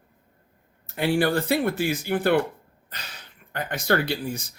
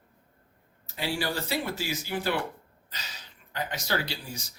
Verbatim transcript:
And, you know, the thing with these, even though I, I started getting these